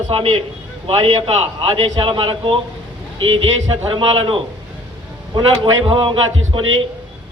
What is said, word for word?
స్వామి వారి యొక్క ఆదేశాల మేరకు ఈ దేశ ధర్మాలను పునర్వైభవంగా తీసుకొని